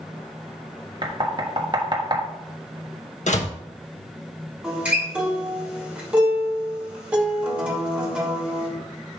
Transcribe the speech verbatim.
(no speech)